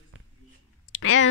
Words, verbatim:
Um,